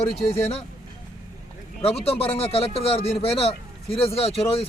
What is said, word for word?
చేసేనా ప్రభుత్వం పరంగా కలెక్టర్ గారు దీనిపైన సీరియస్గా చొరవ